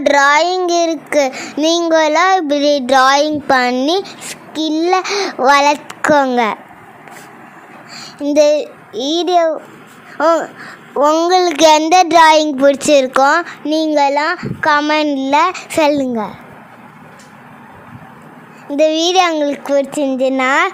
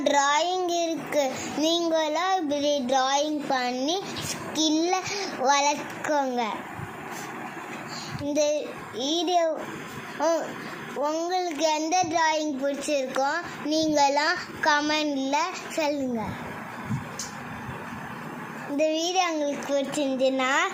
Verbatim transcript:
Drawing இருக்கு. நீங்களும் இப்படி டிராயிங் பண்ணி ஸ்கில்லை வளர்த்துக்கோங்க. இந்த வீடியோ உங்களுக்கு எந்த டிராயிங் பிடிச்சிருக்கோ நீங்களாம் கமெண்டில் சொல்லுங்கள். இந்த வீடியோ உங்களுக்கு பிடிச்சிருந்துச்சுன்னா